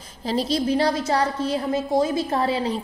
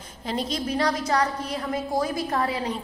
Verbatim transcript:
यानी कि बिना विचार किए हमें कोई भी कार्य नहीं